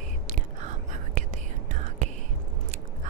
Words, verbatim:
Um, I would get the unagi.